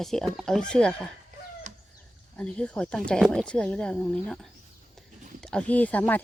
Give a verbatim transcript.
สิเอาเอาเสื้อค่ะอันนี้คือคอยตั้งใจเอาเสื้ออยู่แล้วตรงนี้เนาะเอาที่สามารถ